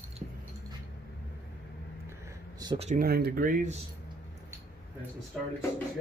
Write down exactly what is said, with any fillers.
sixty-nine degrees. Hasn't started since